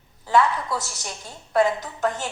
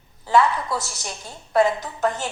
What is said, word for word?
लाख कोशिशें की परंतु पहिए